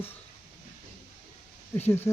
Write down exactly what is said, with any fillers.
Ese